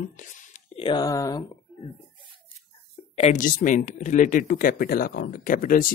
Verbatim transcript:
uh, adjustment related to capital account. Capital